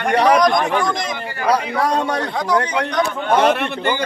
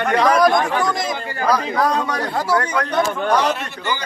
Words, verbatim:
क्यों नहीं?